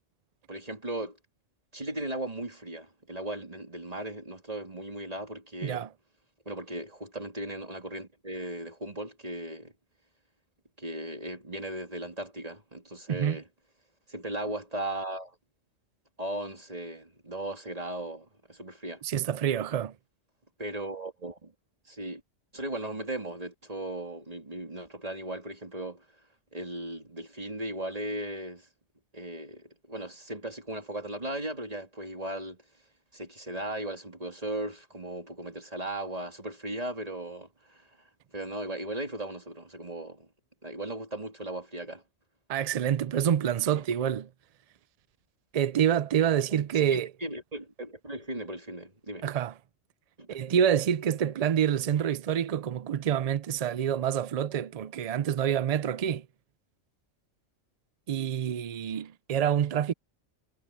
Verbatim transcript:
Por ejemplo, Chile tiene el agua muy fría. El agua del, del mar es, nuestro es muy, muy helada porque, Ya, bueno, porque justamente viene una corriente de, de Humboldt que, que eh, viene desde la Antártica. ujú, Entonces, siempre el agua está once doce grados, es súper fría. sí está frío, ajá. Pero sí, nosotros igual nos metemos. De hecho, mi- mi- nuestro plan igual, por ejemplo, el del fin de igual es, eh, bueno, siempre así como una fogata en la playa, pero ya después igual, si es que se da, igual hace un poco de surf, como un poco meterse al agua, súper fría, pero, pero no, igual, igual la disfrutamos nosotros. O sea, como, igual nos gusta mucho el agua fría acá. Ah, excelente, pero es un planzote igual. Eh, te iba, te iba a decir Sí, que, sí, es por es por el fin de, por el fin de, dime. ajá, Eh, te iba a decir que este plan de ir al centro histórico como que últimamente ha salido más a flote porque antes no había metro aquí y era un tráfico.